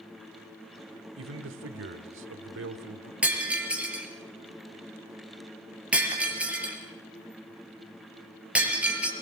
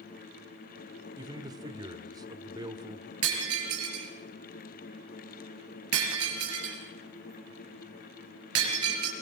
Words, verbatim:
Even the figures of the baleful